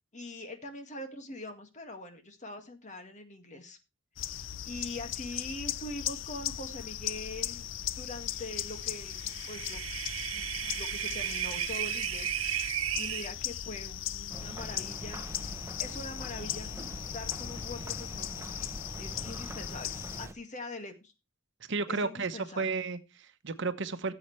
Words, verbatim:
Y él también sabe otros idiomas, pero bueno, yo estaba centrada en el inglés. Y así estuvimos con José Miguel durante lo que, pues, lo, lo que se terminó todo el inglés. Y mira que fue una maravilla. Es una maravilla dar con un buen profesor. Es indispensable, así sea de lejos. Es que yo Es creo que eso indispensable. fue, yo creo que eso fue el